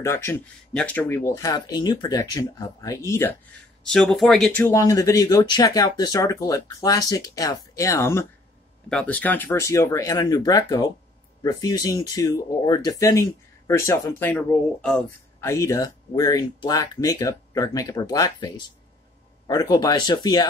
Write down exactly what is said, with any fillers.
production. Next year we will have a new production of Aida. So before I get too long in the video, go check out this article at Classic F M about this controversy over Anna Netrebko refusing to or defending herself in playing a role of Aida wearing black makeup, dark makeup or blackface. Article by Sophia